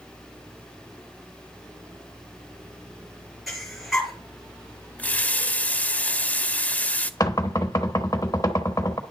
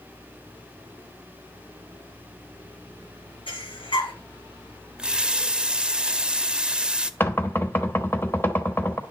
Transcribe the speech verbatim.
(no speech)